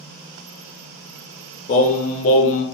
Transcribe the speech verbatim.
Boom, boom.